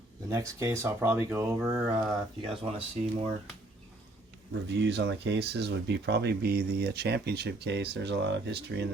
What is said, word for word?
The next case I'll probably go over, uh, if you guys want to see more reviews on the cases, would be probably be the uh, championship case. There's a lot of history in